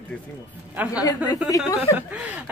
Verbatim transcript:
Decimos. Ajá. Les decimos.